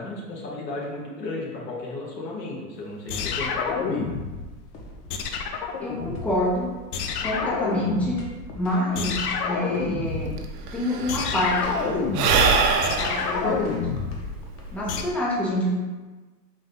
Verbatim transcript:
É uma responsabilidade muito grande para qualquer relacionamento. Você não sei se você concorda comigo. Eu concordo completamente, mas é, tem uma parte importante. Na sociedade que a gente